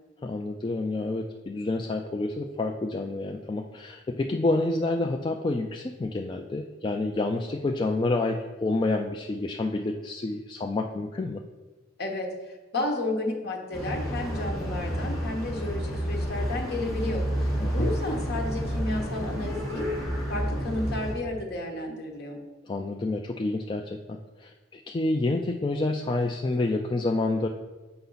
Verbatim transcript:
Anladım. Ya, evet, bir düzene sahip oluyorsa da farklı canlı yani, tamam. E, peki bu analizlerde hata payı yüksek mi genelde? Yani yanlışlıkla canlılara ait olmayan bir şeyi yaşam belirtisi sanmak mümkün mü? Evet, bazı organik maddeler hem canlılardan hem de jeolojik süreçlerden gelebiliyor. Hı Bu hı. yüzden sadece kimyasal analiz değil, farklı kanıtlar bir arada değerlendiriliyor. Anladım ya, çok ilginç gerçekten. Peki yeni teknolojiler sayesinde yakın zamanda